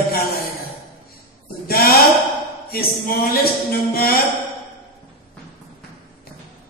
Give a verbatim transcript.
कहलाएगा। The smallest number